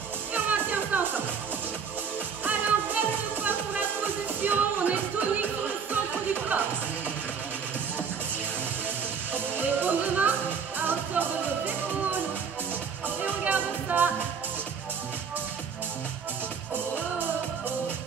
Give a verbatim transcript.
Et on maintient ça ensemble. Alors, reste le corps sur la position. On est tonique sur le centre du corps. Les paumes de main à hauteur de vos épaules. Et on garde ça.